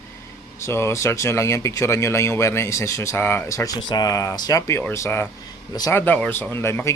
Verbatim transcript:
So search nyo lang yan, picturean nyo lang yung wire na i-search nyo sa, search nyo sa Shopee or sa Lazada or sa online. Makikita